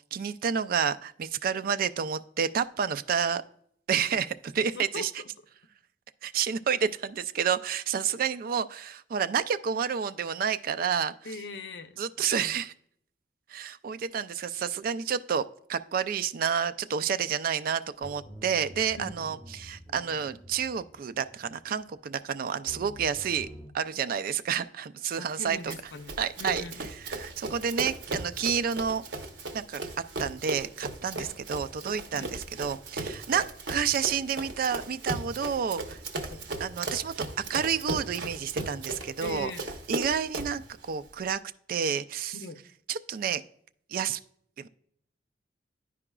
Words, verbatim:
気に入ったのが見つかるまでと思ってタッパーの蓋でとりあえずし、しのいでたんですけど、さすがにもう、ほら、なきゃ困るもんでもないから、ええずっとそれ置いてたんですが、さすがにちょっとかっこ悪いしな、ちょっとおしゃれじゃないなとか思って、で、あの、あの、中国だったかな、韓国だかの、あの、すごく安い、あるじゃないですか、あの通販サイトが。そうですかね。はい、はい。うん。そこでね、あの、金色の、なんかあったんで、買ったんですけど、届いたんですけど、なんか写真で見た、見たほど、あの、私もっと明るいゴールドイメージしてたんですけど、ええ意外になんかこう暗くて、うん。ちょっとね、安、